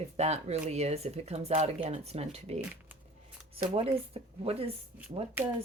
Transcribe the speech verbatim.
if that really is, if it comes out again, it's meant to be. So what is the, what is, what does